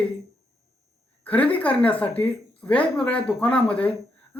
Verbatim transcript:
खरेदी करण्यासाठी वेगवेगळ्या दुकानामध्ये